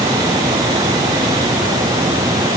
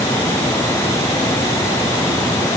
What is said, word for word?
(no speech)